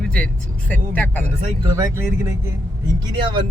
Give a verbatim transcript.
വിചാരിച്ചു സെറ്റ് ആക്കാം. സൈക്കിൾ ബാക്കിലിരിക്കണേക്ക് എനിക്കിനി അവൻ